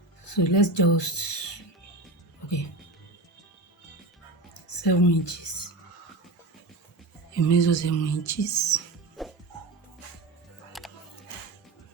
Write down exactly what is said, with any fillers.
So let's just, okay, seven inches. You measure seven inches.